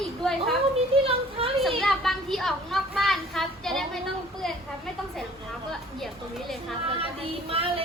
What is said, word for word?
อีกด้วยครับมีที่รองเท้าสำหรับบางทีออกนอกบ้านครับจะได้ไม่ต้องเปื้อนครับไม่ต้องใส่รองเท้าก็เหยียบตรงนี้เลยครับดีมากเลย